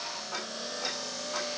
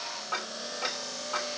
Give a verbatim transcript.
(no speech)